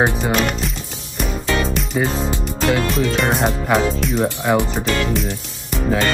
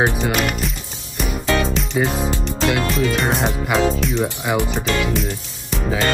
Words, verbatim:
Personal. This the inclusion has passed U L certificate in the United